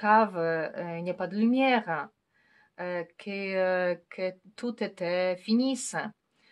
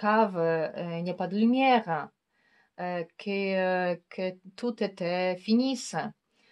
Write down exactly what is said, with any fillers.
cave, euh, il n'y a pas de lumière, euh, que, euh, que tout était fini.